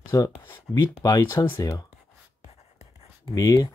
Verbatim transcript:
그래서 meet by chance예요. meet